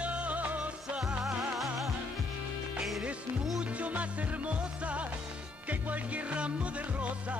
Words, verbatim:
Eres mucho más hermosa que cualquier ramo de rosa.